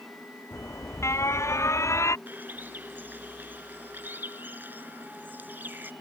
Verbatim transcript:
(no speech)